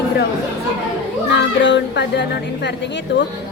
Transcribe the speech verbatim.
ground. Nah, ground pada non-inverting itu